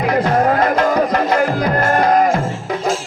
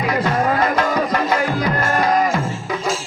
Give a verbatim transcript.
(no speech)